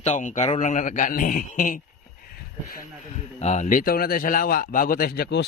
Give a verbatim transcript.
Tong, karon lang na nagani. Ah, dito natin sa lawa bago tayo sa jacuzzi.